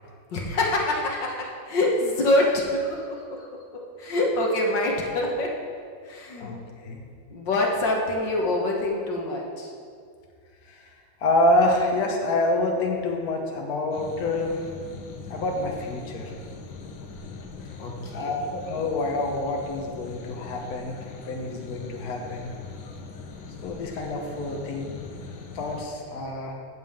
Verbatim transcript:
So true. Okay, my turn. What's something you overthink too much? Uh, yes, I overthink too much about uh, about my future. I Okay. don't know why or what is going to happen, when it is going to happen. So this kind of uh, thing, thoughts are